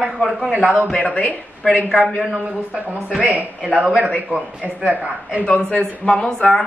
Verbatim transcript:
Mejor con el lado verde, pero en cambio no me gusta cómo se ve el lado verde con este de acá. Entonces vamos a